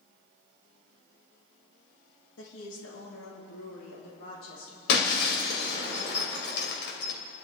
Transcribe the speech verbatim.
that he is the owner of a brewery at the Rochester